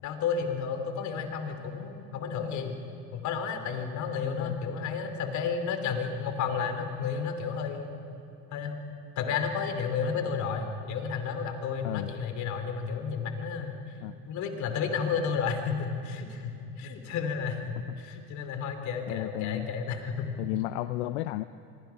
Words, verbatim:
Đâu tôi thì bình thường, tôi có người yêu hay không thì cũng không ảnh hưởng gì. Còn có nó á, tại vì nó người yêu nó kiểu nó hay á, xong cái nó chờ người, một phần là nó người yêu nó kiểu hơi, hơi thật ra nó có giới thiệu người yêu với tôi rồi, kiểu cái thằng đó có gặp tôi nói chuyện này kia rồi, nhưng mà kiểu nhìn mặt nó nó biết là tôi biết nó không ưa tôi rồi. cho nên là cho nên là thôi kệ kệ kệ kệ. Nhìn mặt ông giống mấy thằng